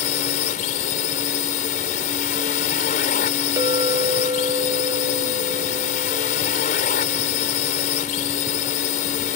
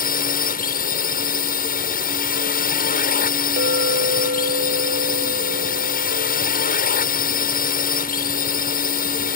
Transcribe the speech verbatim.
(no speech)